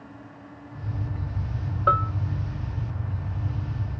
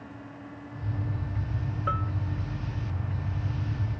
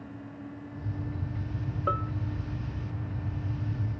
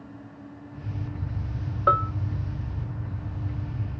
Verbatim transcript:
(no speech)